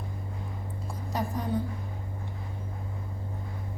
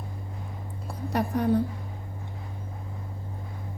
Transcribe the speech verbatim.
Kontakfirma.